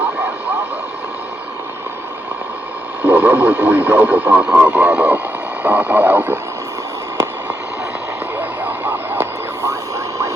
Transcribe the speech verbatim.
November three Delta Foxtrot Bravo. Papa Alpha.